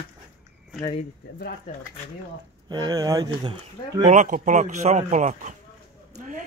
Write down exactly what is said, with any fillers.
Da vidite, brate, otvorio. E, ajde da. Polako, polako, samo polako.